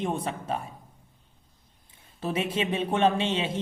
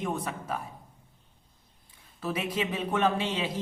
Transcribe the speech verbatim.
हो सकता है। तो देखिए बिल्कुल हमने यही